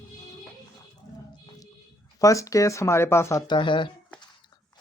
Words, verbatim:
first case हमारे पास आता है